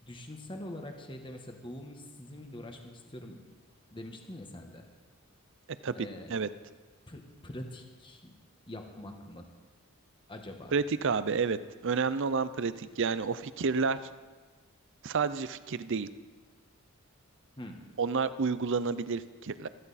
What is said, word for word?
Düşünsel olarak şeyde mesela doğum işsizliğiyle uğraşmak istiyorum demiştin ya sen de. E tabii, Ee, evet. pr- pratik yapmak mı acaba? Pratik abi, evet. Önemli olan pratik. Yani o fikirler sadece fikir değil. Hmm. Onlar uygulanabilir fikirler.